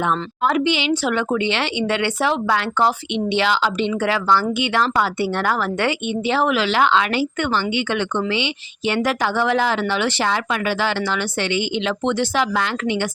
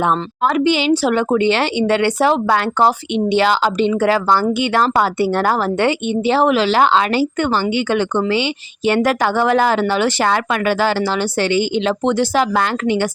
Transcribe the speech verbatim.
ஆர்பிஐன்னு சொல்லக்கூடிய இந்த reserve bank of India அப்படிங்கிற வங்கி தான் பார்த்தீங்கன்னா வந்து இந்தியாவில் உள்ள அனைத்து வங்கிகளுக்குமே எந்த தகவலாக இருந்தாலும் ஷேர் பண்ணுறதா இருந்தாலும் சரி, இல்லை புதுசாக பேங்க் நீங்கள்